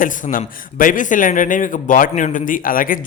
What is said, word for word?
తెలుసుకుందాం. Bible cell అంటే మీకు బాటనీ ఉంటుంది, అలాగే